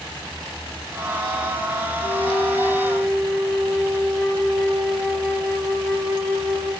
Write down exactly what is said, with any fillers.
(no speech)